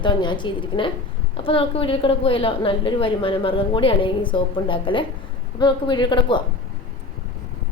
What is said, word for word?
കേട്ടോ ഞാൻ ചെയ്തിരിക്കുന്നത്. അപ്പോൾ നമുക്ക് വീഡിയോയിൽ കൂടെ പോയാലോ. നല്ലൊരു വരുമാന മാർഗ്ഗം കൂടിയാണ് ഈ സോപ്പ് ഉണ്ടാക്കൽ. അപ്പോൾ നമുക്ക് വീഡിയോയിൽ കൂടെ പോവാം.